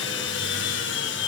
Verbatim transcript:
(no speech)